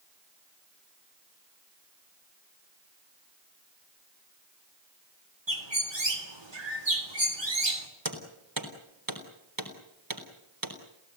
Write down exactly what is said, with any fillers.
(no speech)